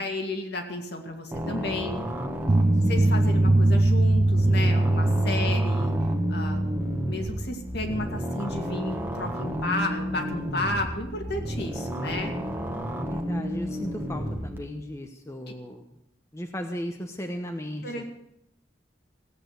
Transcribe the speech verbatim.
ele, ele dá atenção pra você também. Vocês fazerem uma coisa juntos, né? Uma série, uh, mesmo que vocês peguem uma tacinha de vinho, troquem papo, batam um papo, importante isso, né? Verdade, eu sinto falta também disso, de fazer isso serenamente.